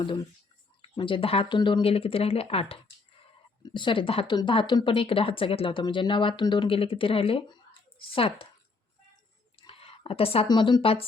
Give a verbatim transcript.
दोन म्हणजे दहातून दोन गेले किती राहिले आठ, सॉरी दहातून दहातून पण इकडे हातचा घेतला होता म्हणजे नवातून दोन गेले किती राहिले सात. आता सातमधून पाच